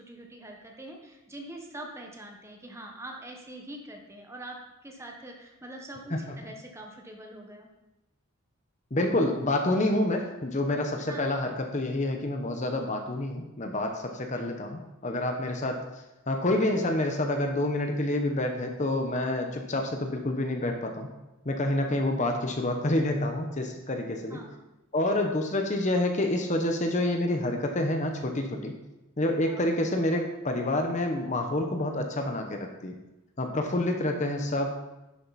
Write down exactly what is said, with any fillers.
छोटी-छोटी हरकतें हैं, जिन्हें सब पहचानते हैं कि हाँ, आप ऐसे ही करते हैं और आपके साथ मतलब सब उसी तरह से कंफर्टेबल हो गए हों? बिल्कुल, बातूनी हूँ मैं, जो मेरा सबसे हाँ, पहला हरकत तो यही है कि मैं बहुत ज़्यादा बातूनी हूँ, मैं बात सबसे कर लेता हूँ। अगर आप मेरे साथ अ, कोई भी इंसान मेरे साथ अगर दो मिनट के लिए भी बैठे, तो मैं चुपचाप से तो बिल्कुल भी नहीं बैठ पाता हूँ। मैं कहीं न कहीं वो बात की शुरुआत कर ही देता हूँ, जिस तरीके से भी। हाँ, और दूसरा चीज़ ये है कि इस वजह से जो ये मेरी हरकतें हैं ना छोटी-छोटी, जो एक हाँ, तरीके से मेरे परिवार में माहौल को बहुत अच्छा बना के रखती है। अ, प्रफुल्लित रहते हैं सब,